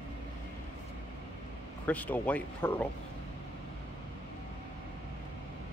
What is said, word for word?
Crystal white pearl.